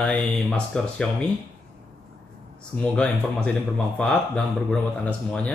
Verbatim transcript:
Mengenai masker Xiaomi. Semoga informasi ini bermanfaat dan berguna buat Anda semuanya.